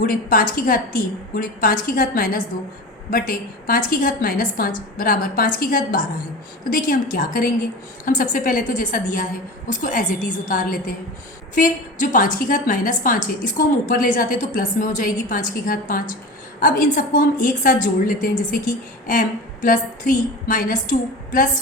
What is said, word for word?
गुणित पाँच की घात तीन गुणित पाँच की घात माइनस दो बटे पाँच की घात माइनस पाँच बराबर पाँच की घात बारह है। तो देखिए हम क्या करेंगे, हम सबसे पहले तो जैसा दिया है उसको एज इट इज़ उतार लेते हैं। फिर जो पाँच की घात माइनस पाँच है इसको हम ऊपर ले जाते हैं तो प्लस में हो जाएगी पाँच की घात पाँच। अब इन सबको हम एक साथ जोड़ लेते हैं, जैसे कि m plus three minus two plus